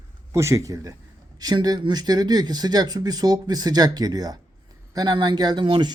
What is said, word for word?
Bu şekilde. Şimdi müşteri diyor ki sıcak su bir soğuk bir sıcak geliyor. Ben hemen geldim on üç